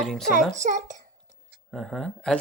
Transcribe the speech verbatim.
vereyim sana. Hı hı. El